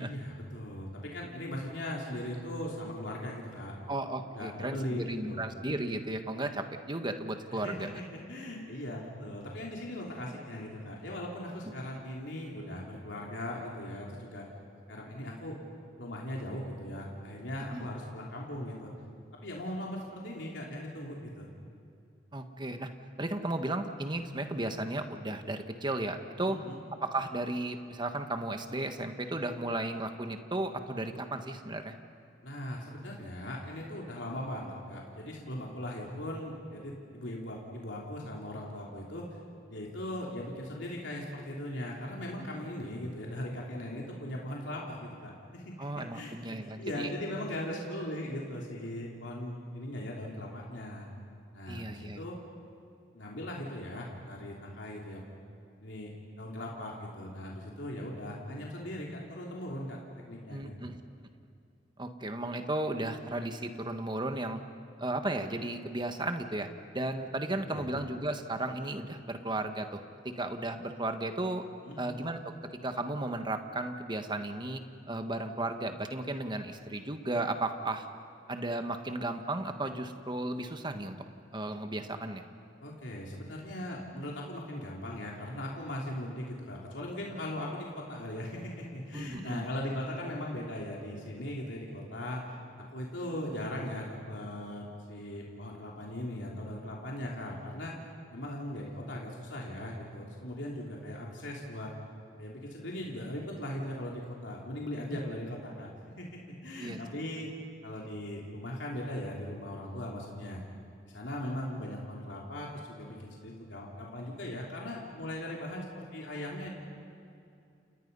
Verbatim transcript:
Iya betul, tapi kan ini maksudnya sendiri itu sama keluarga gitu Kak, Oh oke, nggak nggak kirain beli. sendiri beneran sendiri gitu ya, kalau enggak capek juga tuh buat sekeluarga. Iya betul, tapi kan di sini letak asiknya gitu Kak, ya walaupun aku sekarang ini udah berkeluarga gitu ya, terus juga sekarang ini aku rumahnya jauh gitu ya, akhirnya aku Mhm. harus pulang kampung gitu, tapi ya momen-momen seperti ini Kak yang ditunggu gitu. Oke, nah tadi kan kamu bilang ini sebenarnya kebiasaannya udah dari kecil ya, itu Mhm. apakah dari misalkan kamu SD, SMP itu udah mulai ngelakuin itu atau dari kapan sih sebenarnya? Nah sebenarnya ini tuh udah lama banget Kak, jadi sebelum aku lahir pun jadi ibu-ibu ak ibu aku sama orang tua aku itu, dia itu ya bikin sendiri kayak seperti itunya, karena memang kami ini gitu ya dari kakek nenek itu punya pohon kelapa gitu Kak. Oh emang punya ya, Iya jadi jadi memang nggak harus beli gitu si pohon ininya ya, daun kelapanya. Nah Iya habis iya itu, iya. ngambillah itu ya dari tangkai itu ya, ini daun kelapa gitu, nah habis itu ya udah anyam sendiri Kak, turun-temurun Kak tekniknya Mhm gitu. mhm. Oke memang itu udah tradisi turun-temurun yang, eee, apa ya, jadi kebiasaan gitu ya, dan tadi kan kamu bilang Betul. juga sekarang ini udah berkeluarga tuh, ketika udah berkeluarga itu, eee, Mhm. gimana tuh ketika kamu mau menerapkan kebiasaan ini, eee, bareng keluarga? Berarti mungkin dengan istri juga, apakah ada makin gampang atau justru lebih susah nih untuk, eee, ngebiasakannya? Oke, sebenarnya menurut aku makin gampang ya, karena aku masih mudik gitu Kak, kecuali mungkin kalau aku di kota kali ya. Mmm, Nah mhm. kalau di kota kan memang beda ya, di sini gitu ya di kota, aku itu jarang ya dapet si pohon kelapanya ini atau daun kelapanya Kak, karena memang ya di kota agak susah ya gitu, terus kemudian juga kayak akses buat ya bikin sendiri juga ribet lah gitu ya kalau di kota, mending beli aja kalau di kota Kak. Iya Tapi sih. kalau di rumah kan beda ya, di rumah orang tua maksudnya, di sana memang banyak pohon kelapa, terus juga bikin sendiri itu gam gampang juga ya, karena mulai dari bahan seperti ayamnya